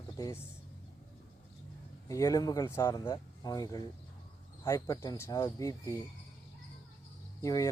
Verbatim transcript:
arthritis, எலும்புகள் சார்ந்த நோய்கள், ஹைப்பர் டென்ஷன் அதாவது பிபி, இவை